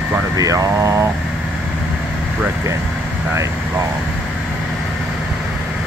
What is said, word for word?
Going to be all frickin' night long.